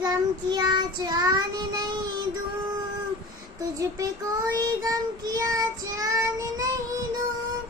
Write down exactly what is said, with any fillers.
गम की आँच आने नहीं दूं, तुझ पे कोई गम की आँच आने नहीं दूं।